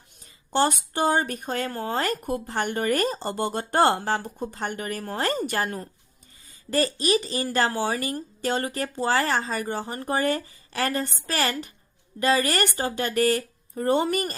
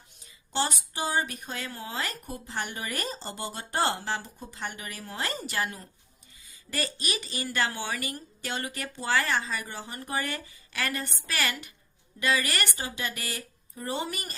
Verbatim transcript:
কষ্টৰ বিষয়ে মই খুব ভালদৰে অৱগত বা খুব ভালদৰে মই জানো they eat in the morning তেওঁলোকে পুৱাই আহাৰ গ্ৰহণ কৰে and spend the rest of the day roaming